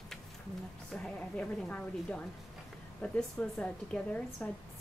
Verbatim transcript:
So I have everything already done. But this was uh, together, so I